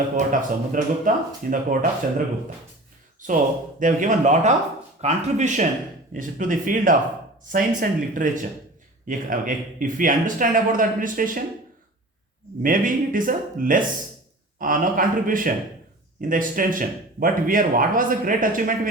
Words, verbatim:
the court of Samudragupta, in the court of Chandragupta. So they have given lot of contribution to the field of science and literature. If we understand about the administration, maybe it is a less uh, no contribution in the extension. But we are, what was the great achievement?